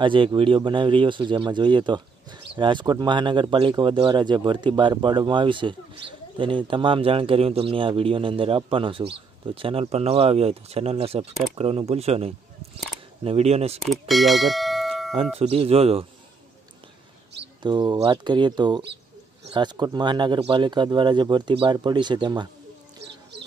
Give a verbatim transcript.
આજે એક વિડીયો બનાવી રહ્યો છું, જેમાં જોઈએ તો રાજકોટ મહાનગરપાલિકા દ્વારા જે ભરતી બહાર પાડવામાં આવી છે તેની તમામ જાણકારી હું તમને આ વિડીયોની અંદર આપવાનો છું। તો ચેનલ પર નવા આવ્યા હોય તો ચેનલને સબસ્ક્રાઈબ કરવાનું ભૂલશો નહીં અને વિડીયોને સ્કીપ કર્યા વગર અંત સુધી જોજો। તો વાત કરીએ તો રાજકોટ મહાનગરપાલિકા દ્વારા જે ભરતી બહાર પડી છે તેમાં